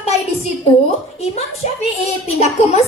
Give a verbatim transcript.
Sampai di situ Imam Syafi'i pindah ke masjid.